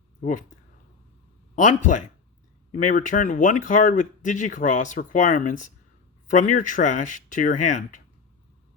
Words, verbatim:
On play, you may return one card with Digicross requirements from your trash to your hand.